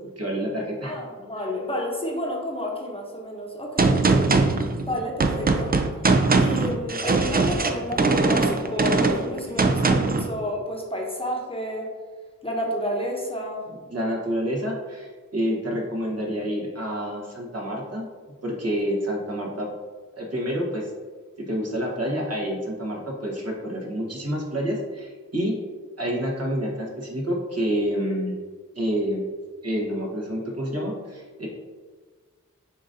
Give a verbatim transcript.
¿Qué vale la tarjeta? Ah, vale, vale, sí, bueno, como aquí más o menos. Ok, vale, perfecto. Y el viaje también va a tener así por, pues si me gusta mucho, pues paisaje, la naturaleza. La naturaleza, eh, te recomendaría ir a Santa Marta, porque en Santa Marta, eh, primero, pues, si te gusta la playa, ahí en Santa Marta puedes recorrer muchísimas playas y hay una caminata específico que, mm, eh, eh, no me acuerdo en este momento cómo se llama, eh,